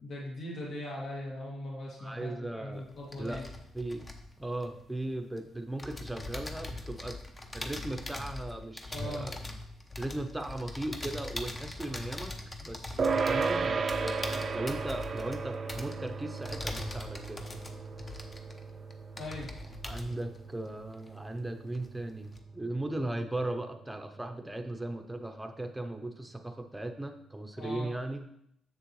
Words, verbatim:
ده جديدة دي عليا، أول مرة أسمع عايز عن الخطوة لا دي. في اه في ب- ب- ممكن تشغلها بتبقى الريتم بتاعها مش اه الريتم بتاعها بطيء كده وتحسه ينيمك، بس كمان لو انت لو انت في مود تركيز ساعتها بتعمل كده. أيوة. عندك آه، عندك مين تاني؟ المود الهايبرة بقى بتاع الأفراح بتاعتنا، زي ما قلت لك الحوار كده كده موجود في الثقافة بتاعتنا كمصريين اه يعني.